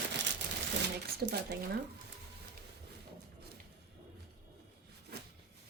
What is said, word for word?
next பார்த்தீங்கன்னா